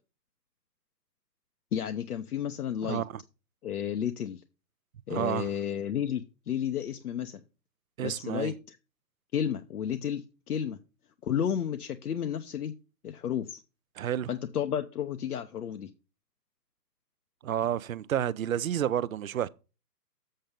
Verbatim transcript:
يعني كان في مثلا لايت، اه آه ليتل، اه آه ليلي. ليلي ده اسم مثلا، بس اسم ايه لايت كلمة وليتل كلمة، كلهم متشكلين من نفس الايه الحروف. حلو. فانت بتقعد بقى تروح وتيجي على الحروف دي. اه فهمتها، دي لذيذة برضو مش وحشة.